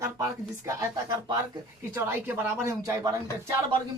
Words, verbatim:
तार पार्क जिसका आयताकार पार्क की चौड़ाई के बराबर है, ऊंचाई बारह मीटर, चार वर्ग